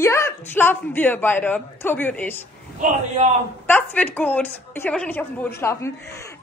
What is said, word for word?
Hier schlafen wir beide, Tobi und ich. Oh ja. Das wird gut. Ich werde wahrscheinlich auf dem Boden schlafen.